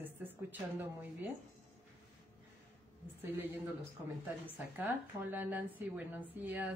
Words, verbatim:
Se está escuchando muy bien. Estoy leyendo los comentarios acá. Hola Nancy, buenos días.